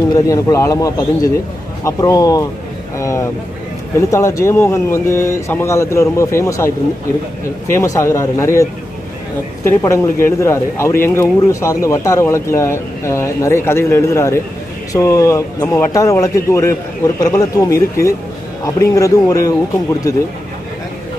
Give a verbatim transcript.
அப்படிங்கிறது எனக்குள்ள ஆழமாக பதிஞ்சுது. அப்புறம் எழுத்தாளர் ஜெயமோகன் வந்து சமகாலத்தில் ரொம்ப ஃபேமஸ் ஆகிட்டு இரு ஃபேமஸ் ஆகிறாரு, நிறைய திரைப்படங்களுக்கு எழுதுகிறாரு. அவர் எங்கள் ஊர் சார்ந்த வட்டார வழக்கில் நிறைய கதைகள் எழுதுகிறாரு. ஸோ நம்ம வட்டார வழக்குக்கு ஒரு ஒரு பிரபலத்துவம் இருக்குது அப்படிங்கிறதும் ஒரு ஊக்கம் கொடுத்தது.